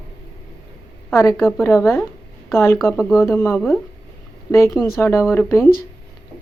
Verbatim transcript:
அரை கப்பு ரவை, கால் கப்பு கோதுமை மாவு, பேக்கிங் சோடா ஒரு பிஞ்ச்,